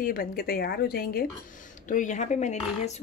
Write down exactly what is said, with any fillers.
ये बन के तैयार हो जाएंगे। तो यहाँ पे मैंने ली है